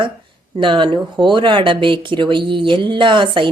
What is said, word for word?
ನಾನು ಹೋರಾಡಬೇಕಿರುವ ಈ ಎಲ್ಲ ಸೈನ್ಯ